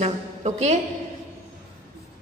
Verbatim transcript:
Oke.